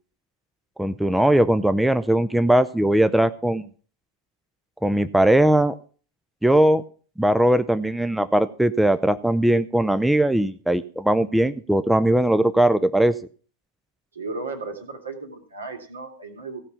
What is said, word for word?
con tu novia, con tu amiga, no sé con quién vas, yo voy atrás con, con mi pareja, yo, va Robert también en la parte de atrás también con la amiga y ahí nos vamos bien, y tus otros amigos en el otro carro, ¿te parece? Sí, bro, me parece perfecto porque, ay, si no, ahí no hay